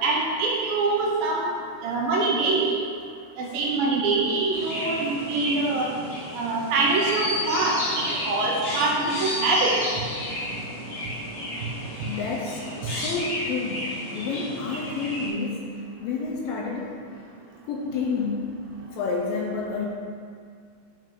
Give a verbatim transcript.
And if you some uh, money daily, uh, save money daily, you you feel uh, uh, financial smart. It all starts with a habit. That's so true. Even our families, when I started cooking, for example, a